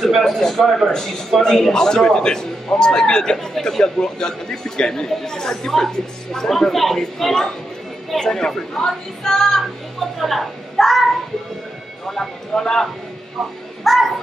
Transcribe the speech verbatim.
The best describer. She's funny and strong. It's like the, the, the, the Olympic game, isn't it? It's like different. It's like different.